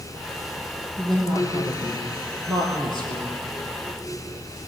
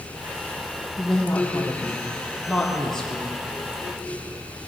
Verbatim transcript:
Not in this room.